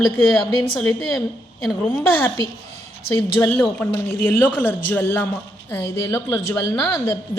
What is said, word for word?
உங்களுக்கு அப்படின்னு சொல்லிட்டு எனக்கு ரொம்ப ஹாப்பி. ஸோ இது ஜுவல் ஓப்பன் பண்ணுங்கள். இது எல்லோ கலர் ஜுவல்லாமா, இது எல்லோ கலர் ஜுவல்னால் அந்த